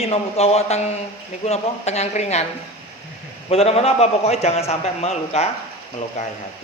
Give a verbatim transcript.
Nom utawa teng niku napa teng angkringan. Mboten menapa pokoknya jangan sampai meluka melukai hati.